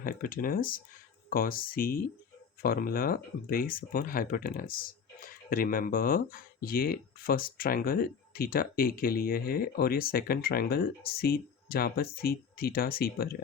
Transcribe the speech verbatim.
hypotenuse, cos C formula based upon hypotenuse. Remember ये first triangle theta ए के लिए है और ये सेकंड ट्रायंगल सी जहाँ पर सी थीटा सी पर है.